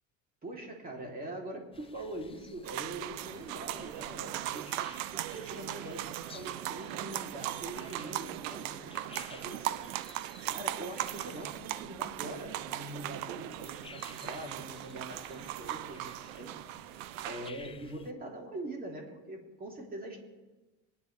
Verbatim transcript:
Poxa, cara, é agora que tu falou isso, eu não tinha lembrado dela. Eu tinha esquecido, na verdade, que tu falou que tem um mangá originando isso, na cabeça. Cara, eu acho que o próximo que vai agora, um mangá dele, que você tá citado, um mangá mais conhecido, que eu não sei, é, e vou tentar dar uma lida, né? Porque com certeza a